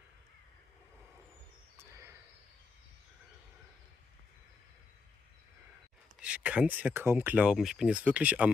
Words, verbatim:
Ich kann es ja kaum glauben. Ich bin jetzt wirklich am